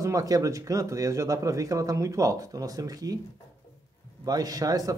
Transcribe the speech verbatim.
Uma quebra de canto, já dá para ver que ela está muito alta. Então nós temos que baixar essa